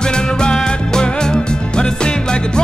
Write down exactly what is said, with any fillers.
been in the right world, but it seems like it's wrong.